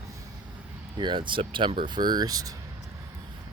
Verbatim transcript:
here on September first.